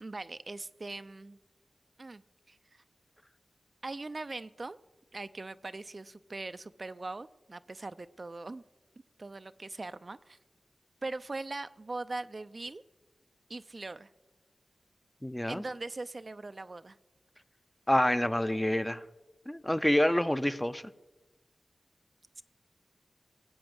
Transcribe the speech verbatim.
Vale, este, mm, mm, hay un evento, ay, que me pareció súper, súper guau, a pesar de todo, todo lo que se arma, pero fue la boda de Bill y Fleur, en Ya. donde se celebró la boda. Ah, en la madriguera. Aunque llegaron los mortífagos.